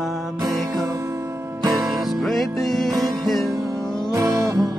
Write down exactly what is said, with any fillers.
I make up this great big hill.